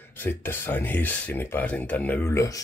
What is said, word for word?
Sitten sain hissin, niin pääsin tänne ylös.